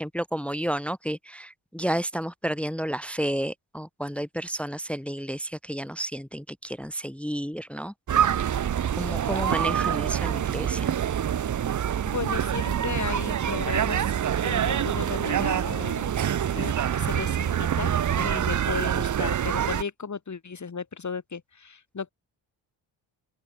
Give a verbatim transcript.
ejemplo, como yo, ¿no? Que ya estamos perdiendo la fe o cuando hay personas en la iglesia que ya no sienten que quieran seguir, ¿no? ¿Cómo, cómo manejan eso en la iglesia? Bueno, siempre hay problemas que se necesitan, como tú dices, no hay personas que no